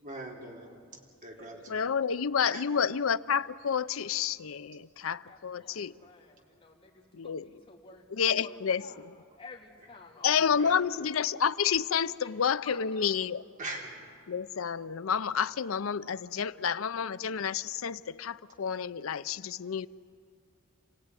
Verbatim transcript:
Man, that gravity. Well, you a you a you a Capricorn too. Shit, Capricorn too. Yeah, listen. Hey, my mom used to do that. I think she sensed the worker in me. Listen, mom. I think my mom, as a Gem, like my mom, a Gemini, she sensed the Capricorn in me. Like she just knew.